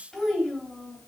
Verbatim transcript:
Buyur.